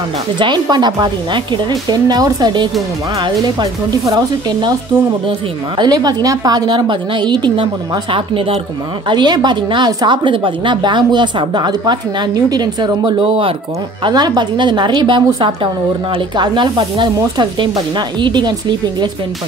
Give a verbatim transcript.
இந்த ஜெயண்ட் பாண்டா பாத்தீங்கன்னா கிட்டத்தட்ட டென் ஹவர்ஸ் டே தூங்குமா. அதுலேயே பார்த்து twenty four hours ten hours தூங்க மட்டும் தான் செய்யுமா. அதுலேயே பார்த்தீங்கன்னா பாதி நேரம் பார்த்தீங்கன்னா ஈட்டிங் தான் பண்ணுமா, சாப்பிட்டுனே தான் இருக்குமா. அது ஏன் பார்த்தீங்கன்னா அது சாப்பிட்றது பார்த்தீங்கன்னா பேம்பு தான் சாப்பிடும். அது பார்த்தீங்கன்னா நியூட்ரியன்ஸ் ரொம்ப லோவாக இருக்கும். அதனால பார்த்தீங்கன்னா அது நிறைய பேம்பு சாப்பிட்டாகணும் ஒரு நாளைக்கு. அதனால பார்த்தீங்கன்னா அது மோஸ்ட் ஆஃப் டைம் பார்த்தீங்கன்னா ஈட்டிங் அண்ட் ஸ்லீப்பிங்லேயே ஸ்பெண்ட் பண்ணும்.